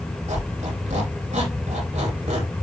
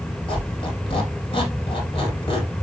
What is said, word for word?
(no speech)